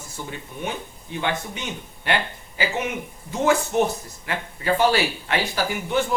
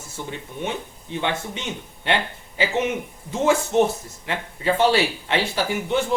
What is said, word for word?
se sobrepõe e vai subindo, né? É como duas forças, né? Eu já falei, a gente está tendo dois